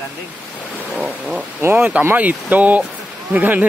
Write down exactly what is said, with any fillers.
Oh, oh, tama ito. Ganda.